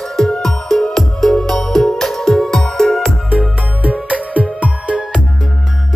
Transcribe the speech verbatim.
(no speech)